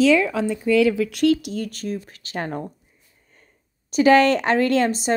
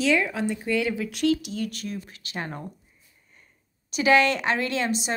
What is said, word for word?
here on the Creative Retreat YouTube channel. Today I really am so